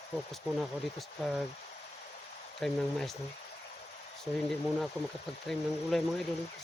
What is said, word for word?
focus muna ako dito sa pag-trim ng mais, no? So hindi muna ako makapag-trim ng gulay mga idol.